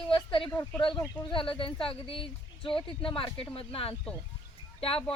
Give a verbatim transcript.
दिवस तरी भरपूरच भरपूर झालं त्यांचं. अगदी जो तिथनं मार्केटमधनं आणतो त्या